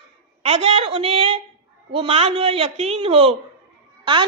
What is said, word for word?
अगर उन्हें गुमान हो, यकीन हो